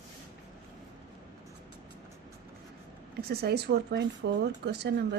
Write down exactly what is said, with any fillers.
Exercise four point four, question number